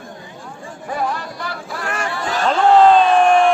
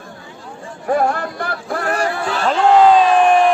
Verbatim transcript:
Mohammad